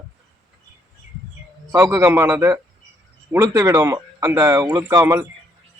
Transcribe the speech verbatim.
சவுக்கு கம்பானது உளுத்து விடும், அந்த உளுக்காமல்